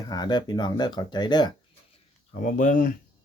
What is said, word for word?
หาเด้อพี่น้องเด้อเข้าใจเด้อเขามาเบิ่ง